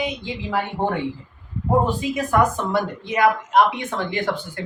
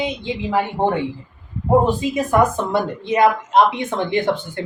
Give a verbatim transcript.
ये बीमारी हो रही है और उसी के साथ संबंध ये आप आप ये समझ लिए सबसे